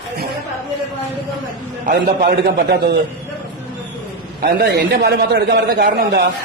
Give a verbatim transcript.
അതെന്താ പാലെടുക്കാൻ പറ്റാത്തത്? അതെന്താ എന്റെ പാല് മാത്രം എടുക്കാൻ പറ്റാത്ത കാരണം എന്താ?